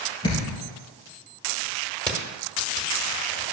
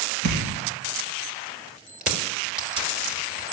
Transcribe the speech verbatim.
(no speech)